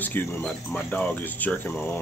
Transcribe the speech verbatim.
Excuse me, my, my dog is jerking my arm.